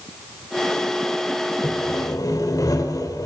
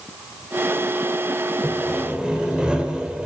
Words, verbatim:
(no speech)